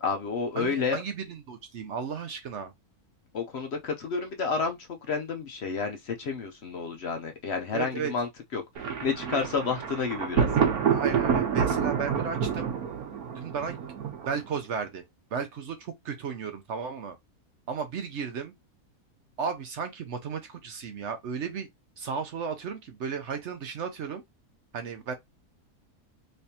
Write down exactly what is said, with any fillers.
Abi o Hangi, öyle. hangi birini dodge'layayım Allah aşkına? O konuda katılıyorum. Bir de aram çok random bir şey. Yani seçemiyorsun ne olacağını. Yani Evet, herhangi bir evet. mantık yok. Ne çıkarsa bahtına gibi biraz. Aynen öyle. Mesela ben dün açtım. Dün bana Vel'Koz verdi. Vel'Koz'da çok kötü oynuyorum, tamam mı? Ama bir girdim. Abi sanki matematik hocasıyım ya. Öyle bir sağa sola atıyorum ki böyle haritanın dışına atıyorum. Hani ve-